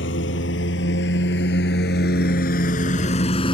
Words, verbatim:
(no speech)